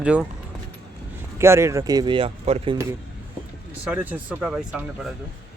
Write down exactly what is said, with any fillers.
जो क्या रेट रखी है भैया परफ्यूम की? साढ़े छः सौ का भाई सामने पड़ा जो